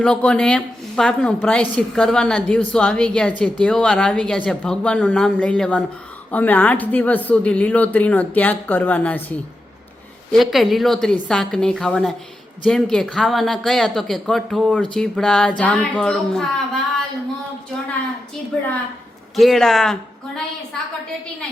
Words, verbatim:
લોકોને પાપનું પ્રાયશ્ચિત કરવાના દિવસો આવી ગયા છે, તહેવાર આવી ગયા છે, ભગવાનનું નામ લઈ લેવાનું. અમે આઠ દિવસ સુધી લીલોતરીનો ત્યાગ કરવાના છીએ. એકેય લીલોતરી શાક નહીં ખાવાના. જેમ કે ખાવાના કયા તો કે કઠોળ, ચીભડા, જામફળ, કેળા, ઘણા સાકર ટેટી